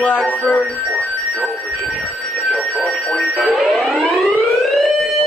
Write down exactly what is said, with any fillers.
Blackford.